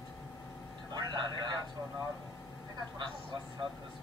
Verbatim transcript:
Molnar, ja. Ik had van Narvel. Was had